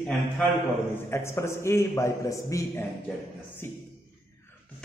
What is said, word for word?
and third column is x plus a, y plus b and z plus c.